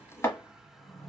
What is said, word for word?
(no speech)